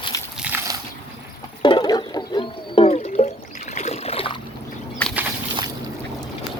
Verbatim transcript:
(no speech)